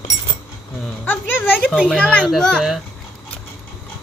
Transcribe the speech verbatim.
अब ये veg pizza मांगो